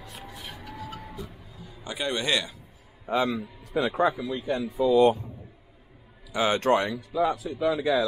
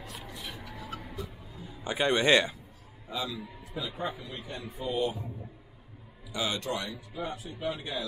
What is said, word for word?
Okay, we're here. Um, it's been a cracking weekend for uh, drying. It's absolutely blowing a gale